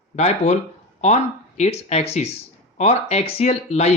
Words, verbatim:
dipole on its axis or axial line